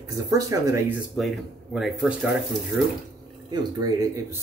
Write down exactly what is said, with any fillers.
Because the first time that I used this blade, when I first got it from Drew, it was great. It, it was